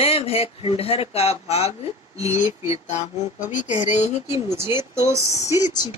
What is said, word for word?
मैं वह खंडहर का भाग लिए फिरता हूँ। कवि कह रहे हैं कि मुझे तो सिर